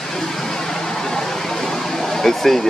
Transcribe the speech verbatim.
Let's see.